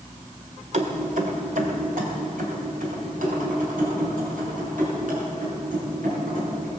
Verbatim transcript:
(no speech)